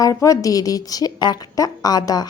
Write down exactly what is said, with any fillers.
তারপর দিয়ে দিচ্ছি একটা আদা।